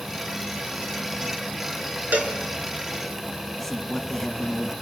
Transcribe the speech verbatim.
See what they have been